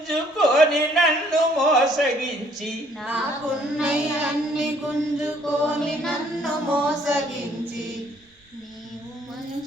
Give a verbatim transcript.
గుంజుకొని నన్ను మోసగించి నాకున్నై అన్ని గుంజుకొని నన్ను మోసగించి